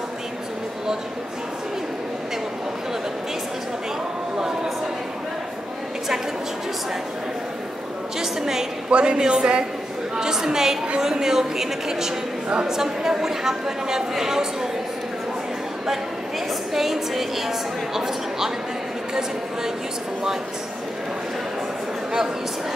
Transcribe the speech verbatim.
Themes or mythological things, I mean, they were popular, but this is what they loved. Exactly what you just said. Just a maid, pouring milk. Just a maid pouring milk in the kitchen. Oh. Something that would happen in every household. But this painter is often honored because of the use of light. Now, you see